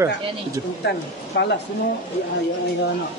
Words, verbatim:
Yan eh, total. Pala, suno, yan, yan, yan,